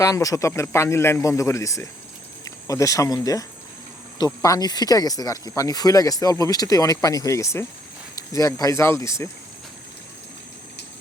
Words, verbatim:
কারণবশত আপনার পানির লাইন বন্ধ করে দিছে ওদের সামন দিয়ে। তো পানি ফিকা গেছে আর কি, পানি ফুইলা গেছে, অল্প বৃষ্টিতে অনেক পানি হয়ে গেছে, যে এক ভাই জাল দিছে।